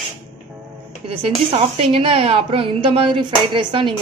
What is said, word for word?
இதை செஞ்சு சாப்பிட்டீங்கன்னா அப்புறம் இந்த மாதிரி ஃப்ரைட் ரைஸ் தான் நீங்க